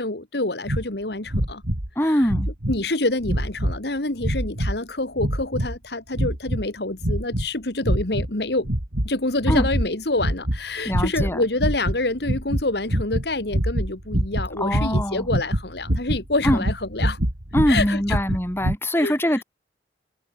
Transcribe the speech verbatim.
任务对我来说就没完成啊。嗯。就你是觉得你完成了，但是问题是你谈了客户，客户他他他就他就没投资，那是不是就等于没没有这工作就相嗯。当于没做完呢？就了解。是我觉得两个人对于工作完成的概念根本就不一样，我是以结哦。果来衡量，他是以过程嗯。来衡量。嗯，明白明白。所以说这个